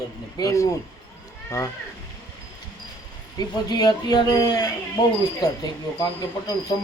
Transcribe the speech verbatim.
પહેલું હા એ પછી અત્યારે બહુ વિસ્તાર થઈ ગયો કારણ કે પટેલ